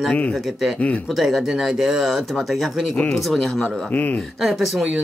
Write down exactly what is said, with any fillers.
投げかけて答えが出ないで、うん、ってまた逆にこうドツボにはまるわけ、うん、だからやっぱりそういう